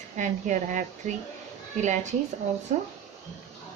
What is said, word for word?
and here I have three elachis also.